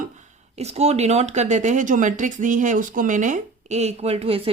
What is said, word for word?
इसको डिनोट कर देते हैं। जो मैट्रिक्स दी है उसको मैंने ए इक्वल टू ऐसे